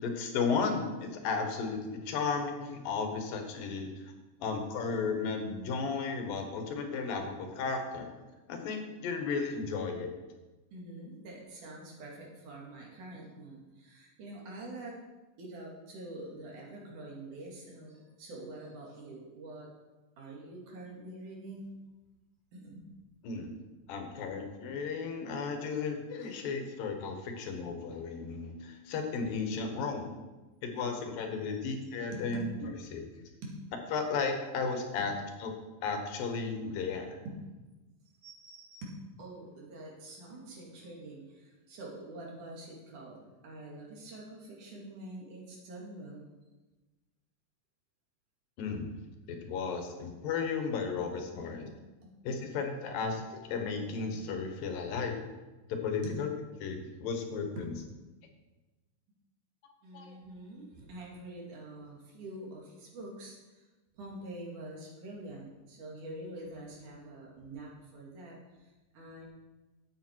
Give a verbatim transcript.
That's the one. It's absolutely charming, always such a um curmudgeonly but ultimately lovable character. I think you'd really enjoy it. Mm-hmm. That sounds perfect for my current mood. You know, I'll add it up to the ever growing list. Uh, so, what about you? What are you currently reading? Mm. I'm currently reading uh, a Finnish historical fiction novel in, set in ancient Rome. It was incredibly detailed and immersive. I felt like I was actual, actually there. Oh, that sounds intriguing. So, what was it called? I love historical fiction when it's done well. Mm. It was Imperium by Robert Morris. It's fantastic at making the story feel alive. The political intrigue was worth considering. Mm-hmm. I've read a few of his books. Pompey was brilliant, so he really does have a knack for that. I